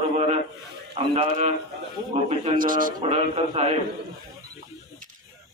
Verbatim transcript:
आमदार गोपीचंद पडळकर साहेब